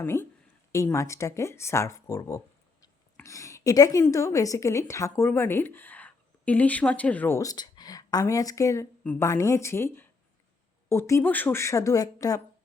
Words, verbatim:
আমি এই মাছটাকে সার্ভ করব। এটা কিন্তু বেসিক্যালি ঠাকুরবাড়ির ইলিশ মাছের রোস্ট। আমি আজকের বানিয়েছি অতীব সুস্বাদু একটা